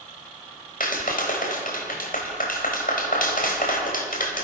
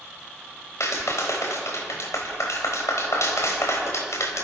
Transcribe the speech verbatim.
(no speech)